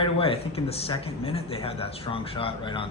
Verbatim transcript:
Right away, I think in the second minute, they had that strong shot right on